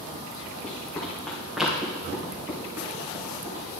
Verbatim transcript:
(no speech)